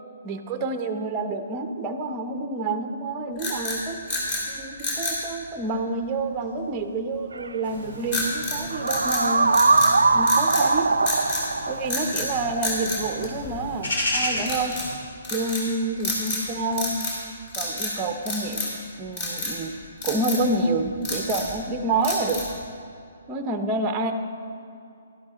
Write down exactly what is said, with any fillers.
Việc của tôi nhiều người làm được lắm, chẳng qua họ không muốn làm không ơi. Nếu nào có có, có, có bằng là vô, bằng tốt nghiệp là vô làm được liền chứ có gì đâu mà, mà khó khăn. Bởi vì nó chỉ là làm dịch vụ thôi mà, ai vậy thôi. Lương thì không cao, còn yêu cầu kinh nghiệm cũng không có nhiều, chỉ cần biết nói là được. Nói thành ra là ai